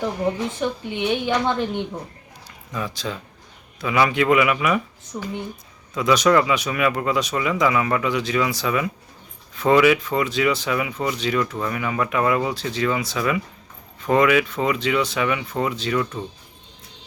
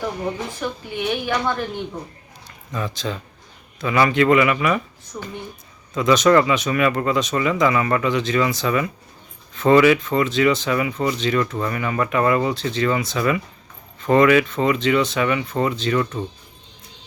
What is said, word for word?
তো ভবিষ্যৎ নিয়েই আমারে নিব। আচ্ছা, তো নাম কি বলেন আপনার? সুমি। তো দর্শক, আপনার সুমি আপুর কথা শুনলেন। তার নাম্বারটা হচ্ছে zero one seven four eight four zero seven four zero two. আমি নাম্বারটা আবারও বলছি, zero one seven four eight four zero seven four zero two.